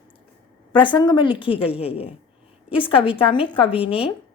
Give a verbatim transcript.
प्रसंग में लिखी गई है। ये इस कविता में कवि ने